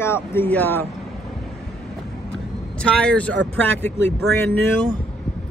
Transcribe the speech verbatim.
Out the uh, tires are practically brand new.